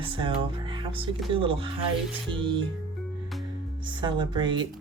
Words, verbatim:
So perhaps we could do a little high tea, celebrate